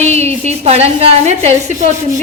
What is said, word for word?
ఇది పడంగానే తెలిసిపోతుంది.